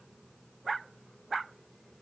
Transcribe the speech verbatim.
(no speech)